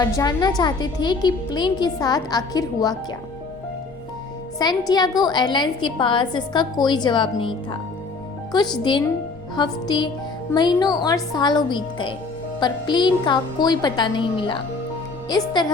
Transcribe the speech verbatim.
और जानना चाहते थे कि प्लेन के साथ आखिर हुआ क्या। सैंटियागो एयरलाइंस के पास इसका कोई जवाब नहीं था। कुछ दिन, हफ्ते, महीनों और सालों बीत गए, पर प्लेन का कोई पता नहीं मिला। इस तरह